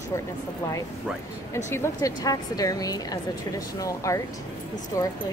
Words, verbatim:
shortness of life. Right. And she looked at taxidermy as a traditional art historically.